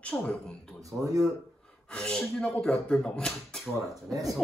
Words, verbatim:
ちゃうよ、本当に。そういう不思議なことやってんだもんって言わないですよね。